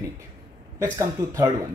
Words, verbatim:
Let's come to third one.